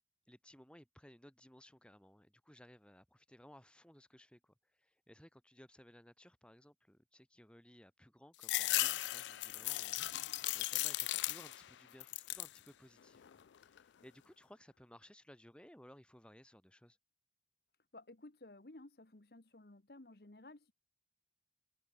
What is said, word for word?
Et les petits moments, ils prennent une autre dimension carrément, hein et du coup, j'arrive à profiter vraiment à fond de ce que je fais, quoi. Et c'est vrai quand tu dis observer la nature, par exemple, heu, tu sais, qui relie à plus grand comme, bah, la lune, tu vois? Je me dis vraiment, heu, la ça fait toujours un petit peu du bien, c'est toujours un petit peu positif. Et du coup, tu crois que ça peut marcher sur la durée ou alors il faut varier ce genre de choses? Bah, écoute, heu, oui, hein, ça fonctionne sur le long terme en général si